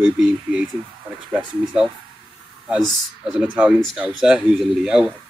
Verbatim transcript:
being creative and expressing myself as as an Italian Scouser who's a Leo.